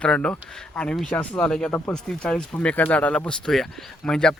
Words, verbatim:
मित्रांनो. आणि विषय असं झालं की आता पस्तीस चाळीस फूम एका झाडाला बसतोया, म्हणजे